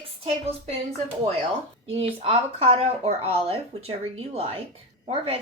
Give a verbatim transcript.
Six tablespoons of oil. You can use avocado or olive, whichever you like, or vegetable.